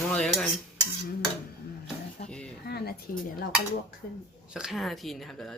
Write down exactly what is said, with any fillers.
รอเลยแล้วกันห้านาทีเดี๋ยวเราก็ลวกขึ้นสักห้านาทีนะครับเดี๋ยวเรา